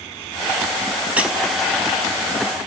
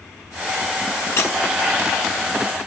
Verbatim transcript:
(no speech)